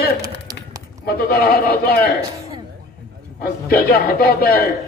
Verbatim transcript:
मतदार हा राजा आहे, त्याच्या हातात आहे.